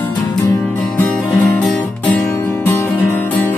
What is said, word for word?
(no speech)